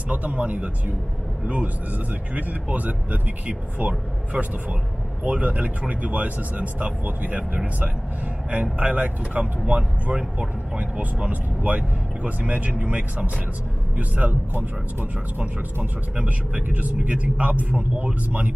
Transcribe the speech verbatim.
It's not the money that you lose. This is a security deposit that we keep for, first of all, all the electronic devices and stuff what we have there inside. And I like to come to one very important point also to understand why. Because imagine you make some sales, you sell contracts, contracts, contracts, contracts, membership packages, and you're getting upfront all this money